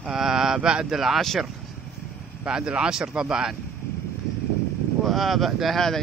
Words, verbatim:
آه بعد العشر بعد العشر طبعا. وبعد هذا